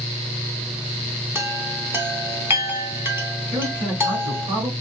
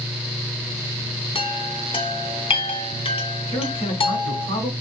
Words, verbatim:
Don't tell us your problem.